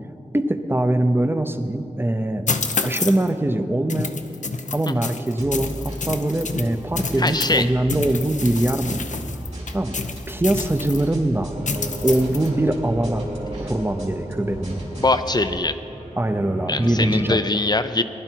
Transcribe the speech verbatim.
Bir tık daha benim böyle nasıl diyeyim ee, aşırı merkezi olmayan ama Hı. merkezi olan, hatta böyle e, park yerinin şey. problemli olduğu bir yer mi? Tamam. Piyasacıların da olduğu bir alana kurmam gerekiyor benim. Bahçeli'ye. Aynen öyle abi. Yani senin dediğin yer